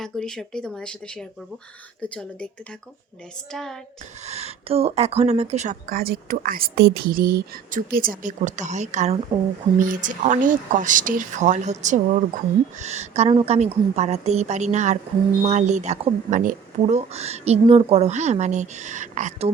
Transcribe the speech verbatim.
করি সবটাই তোমাদের সাথে শেয়ার করব। তো চলো দেখতে থাকো, লেটস স্টার্ট। তো এখন আমাকে সব কাজ একটু আস্তে ধীরে চুপে চাপে করতে হয়, কারণ ও ঘুমিয়েছে। অনেক কষ্টের ফল হচ্ছে ওর ঘুম, কারণ ওকে আমি ঘুম পাড়াতেই পারি না। আর ঘুমালে দেখো মানে পুরো ইগনোর করো, হ্যাঁ মানে এত